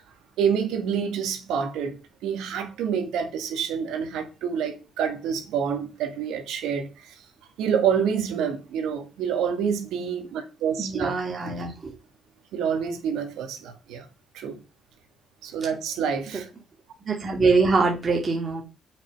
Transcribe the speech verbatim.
amicably just parted. We had to make that decision and had to like cut this bond that we had shared. He'll always remember, you know, he'll always be my first love. Yeah, yeah, yeah. He'll always be my first love. Yeah, true. So that's life. That, that's a very heartbreaking move.